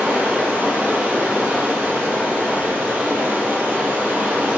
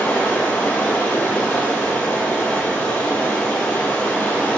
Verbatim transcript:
(no speech)